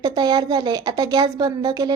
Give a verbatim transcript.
तयार झाले. आता गॅस बंद केले